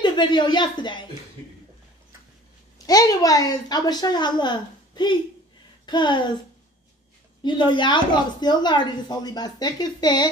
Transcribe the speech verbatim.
the video yesterday. Anyways, I'm going to show y'all love. Peace. Because, you know, y'all know I'm still learning. It's only my second set.